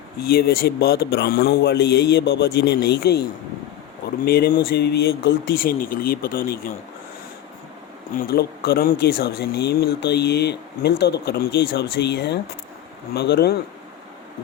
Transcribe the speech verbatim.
ये वैसे बात ब्राह्मणों वाली है, ये बाबा जी ने नहीं कही और मेरे मुँह से भी ये गलती से निकल गई, पता नहीं क्यों। मतलब कर्म के हिसाब से नहीं मिलता, ये मिलता तो कर्म के हिसाब से ही है, मगर